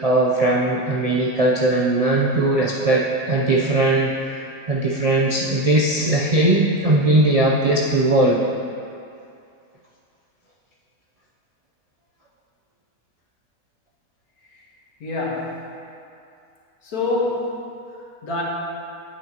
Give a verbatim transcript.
uh, from uh, many culture and learn to respect a different a difference. This help build a peaceful world. Yeah. So that